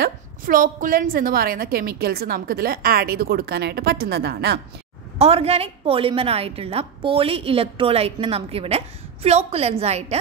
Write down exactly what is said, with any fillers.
ഫ്ലോക്കുലൻസ് എന്ന് പറയുന്ന കെമിക്കൽസ് നമുക്കിതിൽ ആഡ് ചെയ്ത് കൊടുക്കാനായിട്ട് പറ്റുന്നതാണ്. ഓർഗാനിക് പോളിമർ ആയിട്ടുള്ള പോളി ഇലക്ട്രോലൈറ്റിനെ നമുക്കിവിടെ ഫ്ലോക്കുലൻസ് ആയിട്ട്